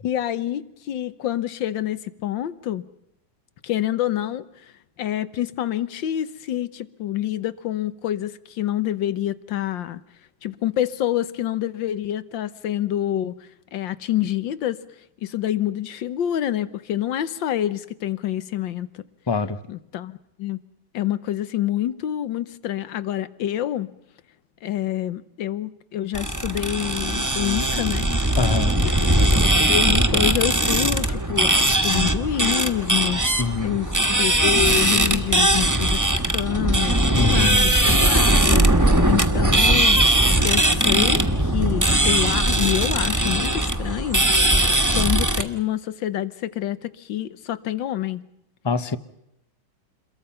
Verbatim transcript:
E aí que quando chega nesse ponto, querendo ou não, é, principalmente se, tipo, lida com coisas que não deveria estar, tipo, com pessoas que não deveria estar sendo é, atingidas, isso daí muda de figura, né? Porque não é só eles que têm conhecimento. Claro. Então, é é uma coisa assim muito, muito estranha. Agora, eu, é, eu, eu já estudei Wicca, né? Aham. Hoje eu estudo, tipo, estudo hinduísmo, eu Uhum. estudo religião africana e tudo mais. Então, eu sei que eu, a- e eu acho muito estranho quando tem uma sociedade secreta que só tem homem. Ah, sim.